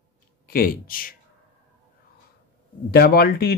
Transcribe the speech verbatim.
cage. Double T